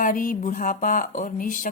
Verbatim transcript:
बुढ़ापा और निशक्ति